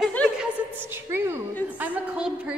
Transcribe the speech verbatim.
Because it's true. It's I'm so... a cold person.